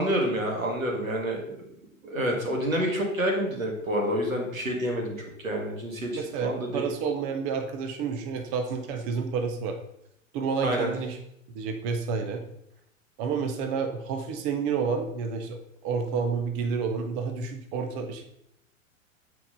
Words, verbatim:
Anlıyorum ya, anlıyorum yani. Evet, o dinamik çok yaygın bir dinamik bu arada. O yüzden bir şey diyemedim çok yani. Cinsiyetçi falan Mesela da değil. parası olmayan bir arkadaşını düşün. Etrafındaki herkesin parası var. Durmadan Aynen. kendine iş diyecek vesaire. Ama mesela hafif zengin olan ya da işte ortalama bir gelir olan daha düşük orta şey,